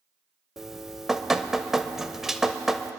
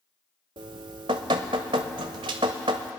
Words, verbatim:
(no speech)